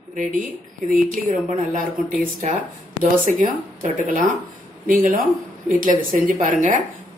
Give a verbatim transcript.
Ready. இது இட்லிக்கு ரொம்ப நல்லா இருக்கும், டேஸ்டா. தோசைக்கும் தொட்டுக்கலாம். நீங்களும் வீட்டில் இதை செஞ்சு பாருங்க.